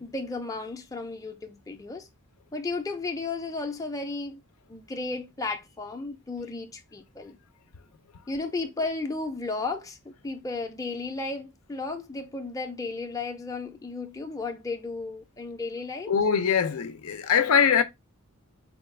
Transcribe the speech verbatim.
big amounts from YouTube videos. But YouTube videos is also a very great platform to reach people. You know, people do vlogs, people daily life vlogs. They put their daily lives on YouTube, what they do in daily lives. Oh yes, I find it